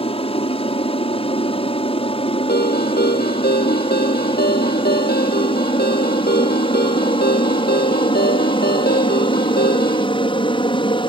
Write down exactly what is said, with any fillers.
(no speech)